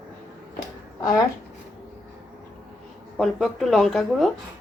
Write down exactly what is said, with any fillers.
আর অল্প একটু লঙ্কা গুঁড়ো